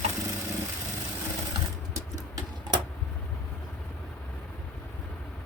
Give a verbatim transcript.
(no speech)